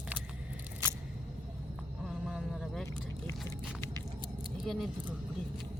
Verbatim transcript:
মাছ মারা ব্যাগটা এই যে এখানে দুটো ঘুরে